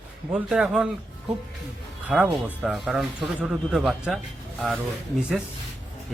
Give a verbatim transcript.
বলতে এখন খুব খারাপ অবস্থা, কারণ ছোট ছোট দুটো বাচ্চা আর ওর মিসেস